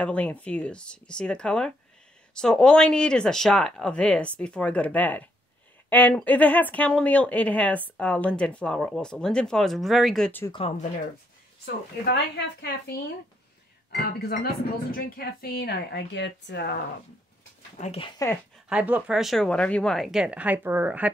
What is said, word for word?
heavily infused. You see the color? So all I need is a shot of this before I go to bed. And if it has chamomile, it has uh, linden flower also. Linden flower is very good to calm the nerves. So if I have caffeine, uh, because I'm not supposed to drink caffeine, I, I get uh, I get high blood pressure, whatever you want. I get hyper